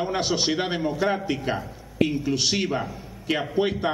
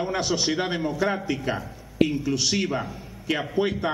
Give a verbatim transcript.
a una sociedad democrática, inclusiva, que apuesta